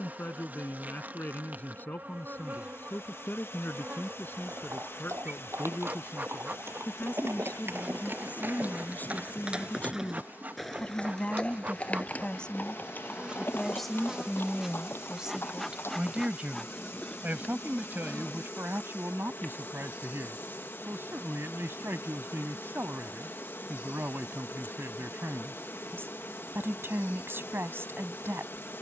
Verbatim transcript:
Fragile being lacerating is himself on asunder, so pathetic in her defenselessness that his heart felt big with the sense of it. If Aggie was so bad, then anyone must be so maybe too. But with a very different person. There seemed to be more for secret. My dear June, I have something to tell you which perhaps you will not be surprised to hear. Though certainly it may strike you as being accelerated, as the railway companies say of their trains. But her tone expressed a depth